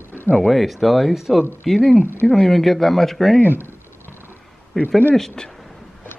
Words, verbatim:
No way, Stella. You still eating? You don't even get that much grain. You finished?